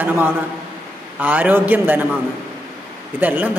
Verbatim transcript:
ധനമാണ്, ആരോഗ്യം ധനമാണ്. ഇതെല്ലാം